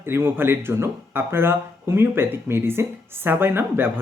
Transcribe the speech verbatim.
রিমুভালের জন্য আপনারা homeopathic medicine সাবাইনাম ব্যবহার